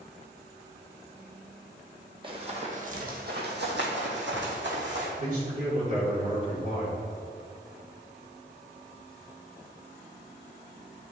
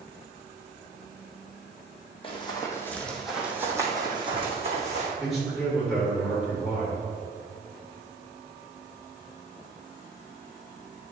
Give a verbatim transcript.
Things could without her heart be wild.